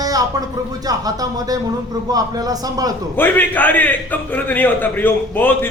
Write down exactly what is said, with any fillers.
आपण प्रभूच्या हातामध्ये म्हणून प्रभू आपल्याला सांभाळतो। कोई भी कार्य एकदम तुरंत नहीं होता प्रियो, बहुत